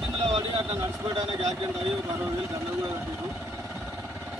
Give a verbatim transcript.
పడి అట్లా నడిచిపోయడానికి యాక్సిడెంట్ అయ్యి ఒక అరవై వేలు దండ కూడా కట్టారు.